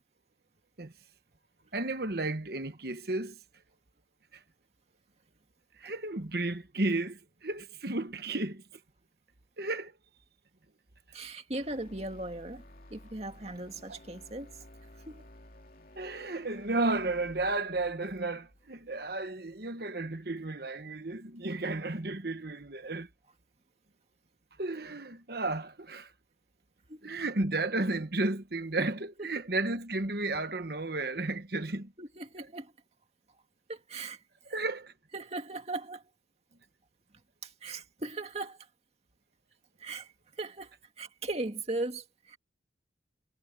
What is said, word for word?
Yes. I never liked any cases. Briefcase, suitcase. You gotta be a lawyer if you have handled such cases. No, no, no, that, that does not. Uh, you cannot defeat me in languages. You cannot defeat me in there. Ah, that was interesting. That that just came to me out of nowhere, actually. Cases.